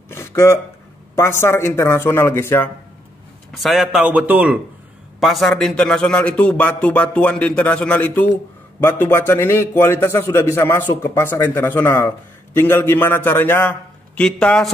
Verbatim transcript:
ke pasar internasional guys ya. Saya tahu betul pasar di internasional itu, batu-batuan di internasional itu, batu bacan ini kualitasnya sudah bisa masuk ke pasar internasional. Tinggal gimana caranya kita